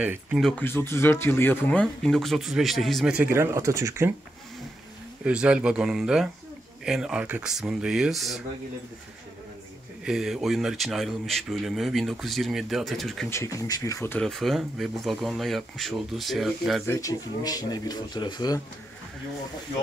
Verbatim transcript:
Evet, bin dokuz yüz otuz dört yılı yapımı, bin dokuz yüz otuz beşte hizmete giren Atatürk'ün özel vagonunda en arka kısmındayız. E, oyunlar için ayrılmış bölümü, bin dokuz yüz yirmi yedide Atatürk'ün çekilmiş bir fotoğrafı ve bu vagonla yapmış olduğu seyahatlerde çekilmiş yine bir fotoğrafı.